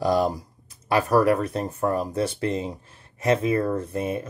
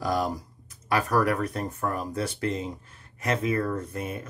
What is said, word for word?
Um, I've heard everything from this being heavier than